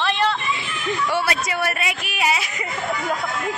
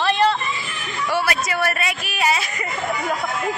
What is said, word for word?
वो बच्चे बोल रहे हैं कि